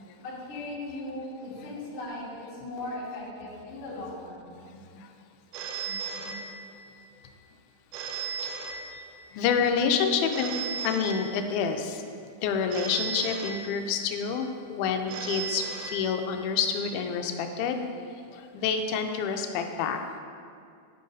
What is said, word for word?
But hearing you, it seems like it's more effective in the long run. The relationship, in, I mean, it is. The relationship improves too when kids feel understood and respected. They tend to respect back.